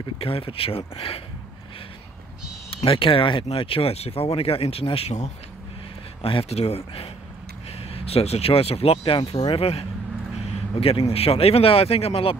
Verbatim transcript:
Stupid COVID shot. Okay, I had no choice. If I want to go international, I have to do it. So it's a choice of lockdown forever or getting the shot. Even though I think I'm a lot